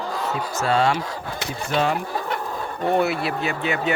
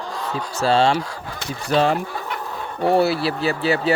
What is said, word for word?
สิบสามสิบสามโอ้ยเหยียบเหยียบเหยียบ